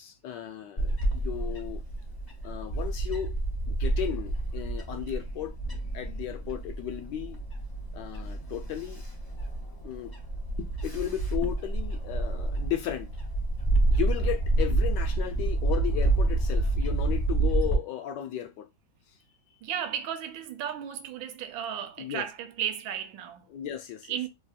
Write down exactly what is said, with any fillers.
uh, you uh, once you get in uh, on the airport, at the airport it will be uh, totally mm, it will be totally uh, different. You will get every nationality over the airport itself. You no need to go uh, out of the airport. Yeah, because it is the most tourist uh, Yes, attractive place right now. yes, yes, yes. In